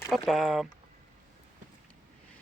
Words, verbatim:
Па-па!